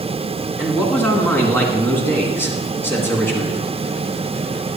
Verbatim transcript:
"And what was our mind like in those days?" said Sir Richmond.